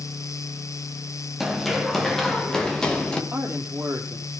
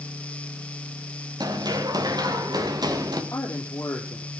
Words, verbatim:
Ardent words.